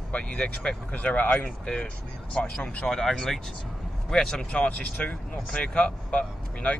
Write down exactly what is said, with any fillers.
but you'd expect because they're at home, they're quite a strong side at home, Leeds. We had some chances too, not clear cut, but you know,